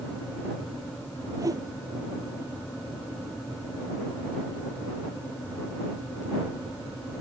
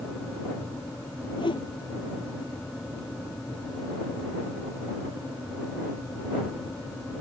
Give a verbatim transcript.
(no speech)